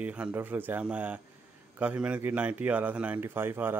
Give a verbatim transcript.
hundred से exam आया, काफ़ी मेहनत की, नाइन्टी आ रहा था, नाइन्टी फाइव आ रहा